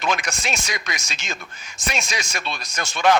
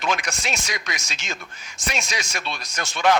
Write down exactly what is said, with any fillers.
eletrônica sem ser perseguido, sem ser censurado?